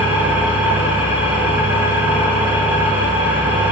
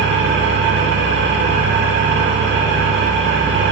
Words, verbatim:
(no speech)